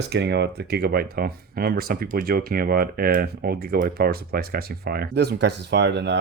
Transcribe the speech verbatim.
Just kidding about the Gigabyte though. I remember some people joking about uh, old Gigabyte power supplies catching fire. This one catches fire, then uh,